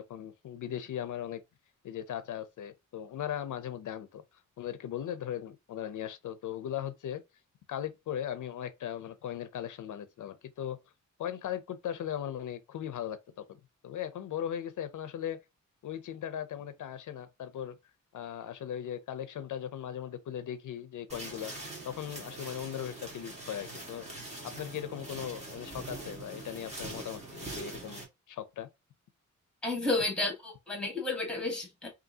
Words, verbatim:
যখন বিদেশি আমার অনেক এই যে চাচা আছে, তো ওনারা মাঝে মধ্যে আনতো, ওনাদেরকে বললে ধরেন ওনারা নিয়ে আসতো, তো ওগুলা হচ্ছে কালেক্ট করে আমি একটা মানে কয়েনের কালেকশন বানিয়েছিলাম আর কি। তো কয়েন কালেক্ট করতে আসলে আমার মানে খুবই ভালো লাগতো তখন। তবে এখন বড় হয়ে গেছে, এখন আসলে ওই চিন্তাটা তেমন একটা আসে না। তারপর আহ আসলে ওই যে কালেকশনটা যখন মাঝে মধ্যে খুলে দেখি যে কয়েন গুলা, তখন আসলে মানে অন্যরকম একটা ফিলিংস হয় আর কি। তো আপনার কি এরকম কোনো মানে শখ আছে, বা এটা নিয়ে আপনার মতামত কি, যে এরকম শখটা? একদম, এটা খুব মানে কি বলবো, এটা বেশ